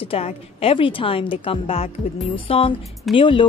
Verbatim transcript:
attack every time they come back with new song, new look